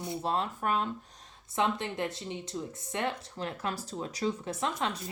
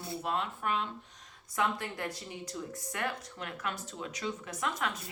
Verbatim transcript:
move on from, something that you need to accept when it comes to a truth, because sometimes you